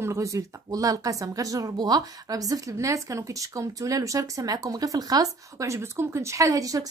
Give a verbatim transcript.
الريزولطا. والله القسم غير جربوها، راه بزاف البنات كانوا كيتشكاو من التلال، وشاركتها معكم غير في الخاص وعجبتكم. كنت شحال هذه شاركت